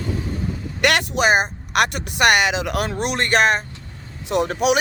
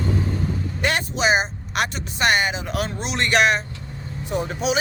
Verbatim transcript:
That's where I took the side of the unruly guy. So if the police